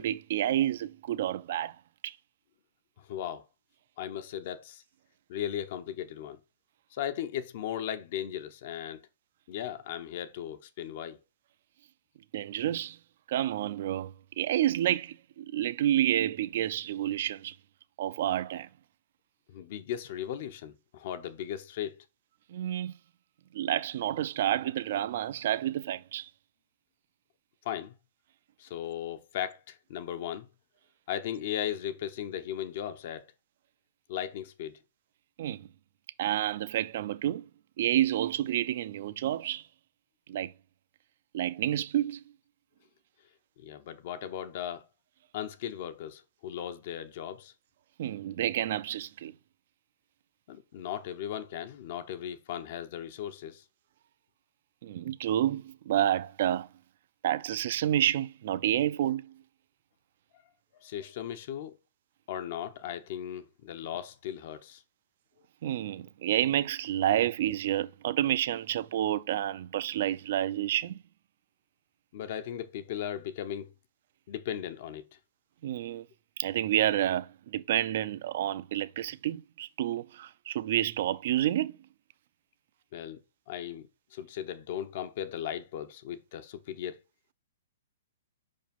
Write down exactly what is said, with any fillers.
The A I is good or bad? Wow, I must say that's really a complicated one. So I think it's more like dangerous, and yeah, I'm here to explain why. Dangerous? Come on, bro. A I is like literally a biggest revolutions of our time. Biggest revolution or the biggest threat? Hmm. Let's not start with the drama. Start with the facts. Fine. So, fact number one, I think A I is replacing the human jobs at lightning speed. Hmm. And the fact number two, A I is also creating a new jobs like lightning speeds. Yeah, but what about the unskilled workers who lost their jobs? Hmm. They can upskill. Not everyone can, not every fund has the resources. Hmm. True, but uh, that's a system issue, not A I fault. System issue or not, I think the loss still hurts. Hmm. A I makes life easier. Automation, support, and personalization. But I think the people are becoming dependent on it. Hmm. I think we are uh, dependent on electricity. To should we stop using it? Well, I should say that don't compare the light bulbs with the superior